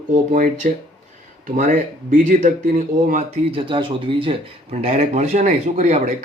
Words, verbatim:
ઓ point છે, તો મારે બીજી તકતીની ઓમાંથી જતા શોધવી છે, પણ ડાયરેક્ટ મળશે નહીં. શું કરીએ આપણે?